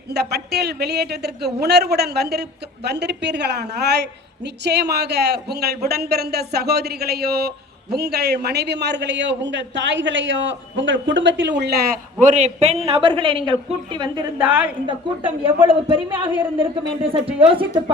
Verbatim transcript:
இந்த பட்டியல் வெளியேற்றத்திற்கு உணர்வுடன் வந்திருக்க வந்திருப்பீர்களானால் நிச்சயமாக உங்கள் உடன் பிறந்த சகோதரிகளையோ உங்கள் மனைவிமார்களையோ உங்கள் தாய்களையோ உங்கள் குடும்பத்தில் உள்ள ஒரு பெண் நபர்களை நீங்கள் கூட்டி வந்திருந்தால் இந்த கூட்டம் எவ்வளவு பெருமையாக இருந்திருக்கும் என்று சற்று யோசித்து